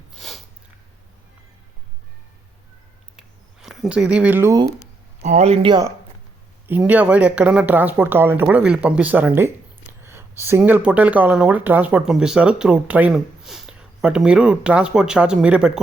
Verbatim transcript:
Friends ఇది వీళ్ళు all India India wide ఎక్కడైనా ట్రాన్స్పోర్ట్ కావాలంటే కూడా వీళ్ళు పంపిస్తారండి. సింగిల్ పొటేల్ కావాలన్నా కూడా ట్రాన్స్పోర్ట్ పంపిస్తారు త్రూ ట్రైన్. బట్ మీరు ట్రాన్స్పోర్ట్ ఛార్జ్ మీరే పెట్టుకో